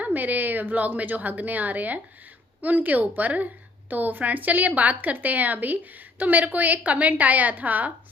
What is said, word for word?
मेरे व्लॉग में जो हगने आ रहे हैं उनके ऊपर। तो फ्रेंड्स चलिए बात करते हैं अभी। तो मेरे को एक कमेंट आया था